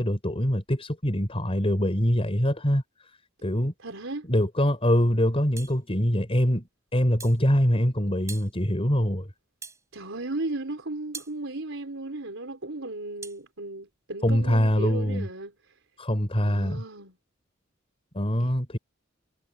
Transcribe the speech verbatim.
độ tuổi mà tiếp xúc với điện thoại đều bị như vậy hết ha. Kiểu, Thật hả? đều có ừ, đều có những câu chuyện như vậy. Em em là con trai mà em còn bị mà chị hiểu rồi. Trời ơi, giờ nó không không mấy cho em luôn á hả? Nó nó cũng còn còn tấn Không công em tha thế luôn ấy luôn, hả? không tha. À. Đó, thì